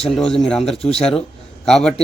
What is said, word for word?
రోజు మీరు అందరు చూశారు కాబట్టి